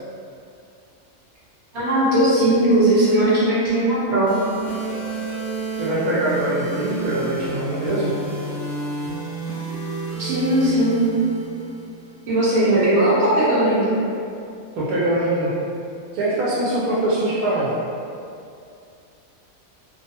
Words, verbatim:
Ah, tô sim. Inclusive, semana que vem tem uma prova. Você vai entregar para eles aí diretamente no começo? Sim, sim. E você ainda pegou ou tá pegando ainda? Tô pegando ainda. Quem é que está sendo seu professor de parada?